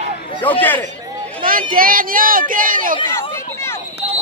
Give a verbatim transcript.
Go get it. Come on, Daniel. Daniel.